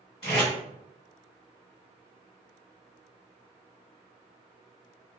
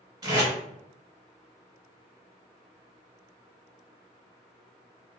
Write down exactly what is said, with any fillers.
(no speech)